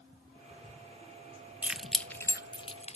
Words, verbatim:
(no speech)